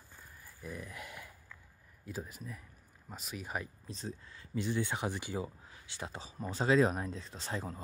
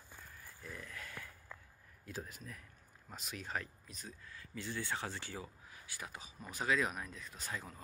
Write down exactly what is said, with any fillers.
えー、井戸ですね。まあ、水杯、水、水で杯をしたと。まあ、お酒ではないんですけど、最後の